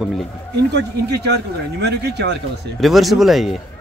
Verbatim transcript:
मिलेगी। इनको इनके चार कलर है, न्यूमेरिक के चार कलर से रिवर्सिबल है ये।